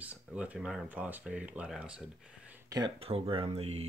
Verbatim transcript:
lithium iron phosphate, lead acid. Can't program the